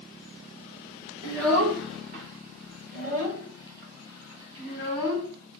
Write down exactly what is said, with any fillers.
No. No. No.